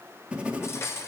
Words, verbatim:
(no speech)